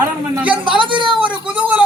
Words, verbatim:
என் மனதிலே ஒரு குதூகலம்.